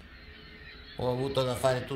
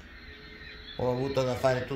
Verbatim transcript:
Ho avuto da fare tutto